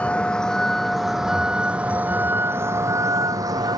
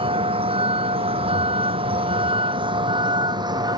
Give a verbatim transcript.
(no speech)